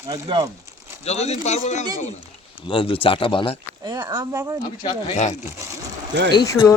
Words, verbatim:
একদম যতদিন পারবো গান খাবো না না চাটা বানা আমি চা খাই এই শুরু